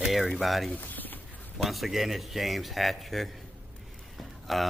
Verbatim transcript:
Hey everybody, once again it's James Hatcher. Uh,